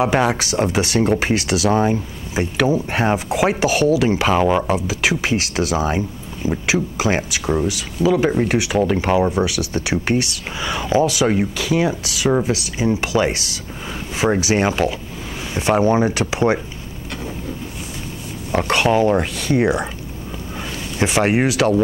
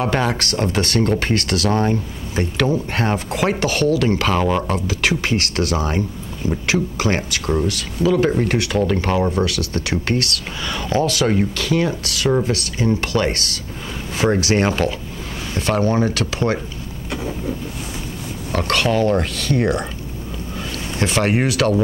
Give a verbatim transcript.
drawbacks of the single-piece design, they don't have quite the holding power of the two-piece design with two clamp screws. A little bit reduced holding power versus the two-piece. Also, you can't service in place. For example, if I wanted to put a collar here, if I used a